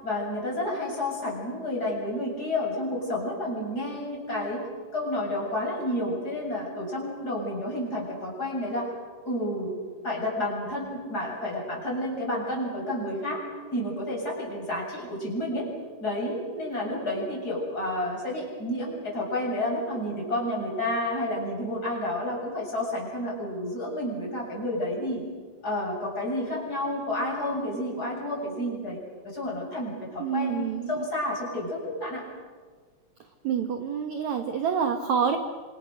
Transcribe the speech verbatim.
và người ta rất là hay so sánh người này với người kia ở trong cuộc sống ấy, và mình nghe những cái câu nói đó quá là nhiều, thế nên là ở trong đầu mình nó hình thành cái thói quen đấy là ừ phải đặt bản thân bạn phải đặt bản thân lên cái bàn cân với cả người khác thì mới có thể xác định được giá trị của chính mình ấy. Đấy, nên là lúc đấy thì kiểu uh, sẽ bị nhiễm cái thói quen đấy là lúc nào nhìn thấy con nhà người ta hay là nhìn thấy một ai đó là cũng phải so sánh xem là ừ, giữa mình với cả cái người đấy thì uh, có cái gì khác nhau, có ai hơn cái gì, có ai thua cái gì. Đấy, nói chung là nó thành một cái thói quen ừ. sâu xa ở trong tiềm thức các bạn ạ. Mình cũng nghĩ là sẽ rất là khó đấy.